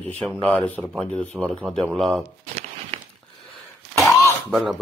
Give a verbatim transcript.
जिशम नाल सरपंच दे समर्थकां ते हमला